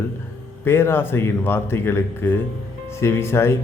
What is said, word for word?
பேராசையின் வார்த்தைகளுக்கு செவிசாய்